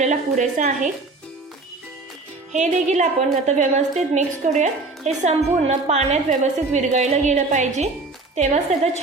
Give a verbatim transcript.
आपल्याला पुरेसा आहे। हे देखील आपण आता व्यवस्थित मिक्स करूयात। हे संपूर्ण पाण्यात व्यवस्थित विरघळलं गेलं पाहिजे, तेव्हाच त्याचा